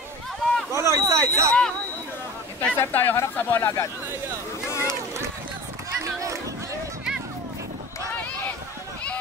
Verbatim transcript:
Solo, inside, inside. Intercept tayo, harap sa bola agad.